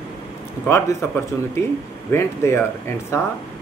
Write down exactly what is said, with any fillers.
got this opportunity, went there and saw